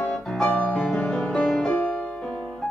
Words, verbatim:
(no speech)